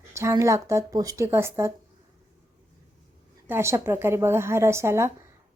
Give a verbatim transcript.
छान लागतात, पौष्टिक असतात. तर अशा प्रकारे बघा हा रसाला